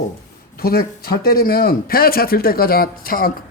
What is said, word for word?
토색 잘 때리면 폐 차 들 때까지 차